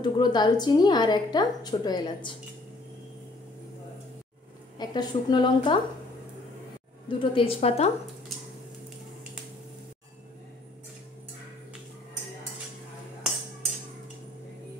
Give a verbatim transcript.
টুকরো দারুচিনি আর একটা ছোট এলাচ, একটা শুকনো লঙ্কা, দুটো তেজপাতা,